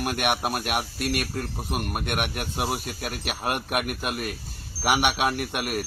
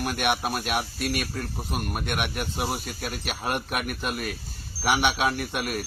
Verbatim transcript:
मध्ये आता म्हणजे आज तीन एप्रिल पासून म्हणजे राज्यात सर्व शेतकऱ्यांची हळद काढणी चालू आहे, कांदा काढणी चालू आहे.